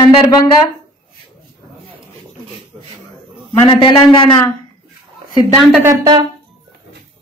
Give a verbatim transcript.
సందర్భంగా మన తెలంగాణ సిద్ధాంతకర్త